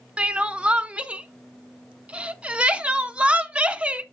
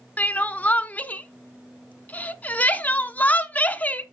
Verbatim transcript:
They don't love me. They don't love me.